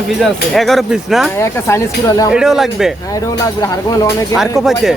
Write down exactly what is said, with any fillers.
piece আছে এগারো piece না একটা চাইনিজ কুড়ালে এটাও লাগবে হ্যাঁ এটাও লাগবে আর কোন অনেকে আর কোপাইতে